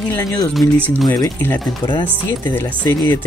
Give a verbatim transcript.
En el año dos mil diecinueve, en la temporada siete de la serie de